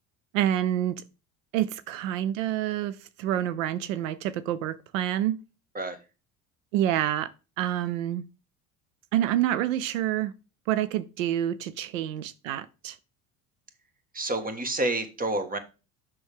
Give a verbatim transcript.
And it's kind of thrown a wrench in my typical work plan. Right. Yeah, um, and I'm not really sure what I could do to change that. So when you say throw a wren